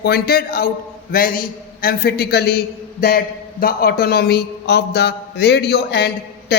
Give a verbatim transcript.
pointed out very emphatically that the autonomy of the radio and